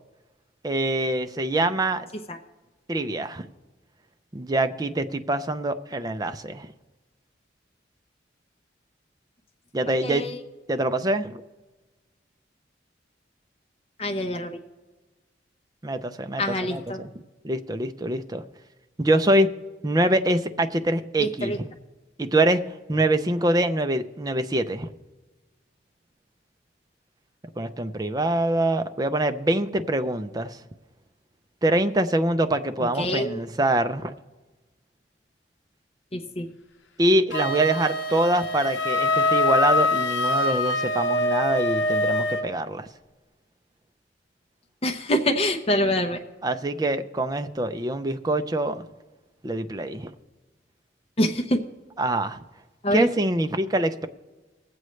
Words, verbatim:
Eh, se llama Sí, sa. Trivia. Ya aquí te estoy pasando el enlace. Ya te, Ok. ya, ya te lo pasé. Ah, ya, ya lo vi. Métase, Ajá, métase, métase. listo. Listo, listo, listo. Yo soy nueve S H tres Listo, X listo. y tú eres nueve cinco D nueve nueve siete. Voy a poner esto en privada. Voy a poner veinte preguntas. treinta segundos para que Ok. podamos pensar. Sí, sí. Y las voy a dejar todas para que esto esté igualado y ninguno de los dos sepamos nada y tendremos que pegarlas. Dale, dale. Así que con esto y un bizcocho, le di play. Ah, A ¿qué ver. significa la expresión?